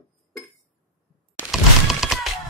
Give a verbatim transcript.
(no speech)